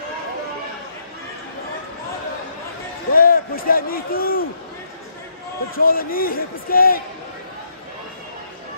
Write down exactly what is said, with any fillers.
There, push that knee through. Control the knee, hip escape.